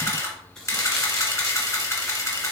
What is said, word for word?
(no speech)